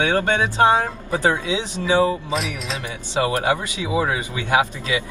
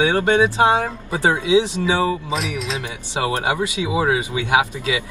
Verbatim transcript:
a little bit of time, but there is no money limit. So whatever she orders, we have to get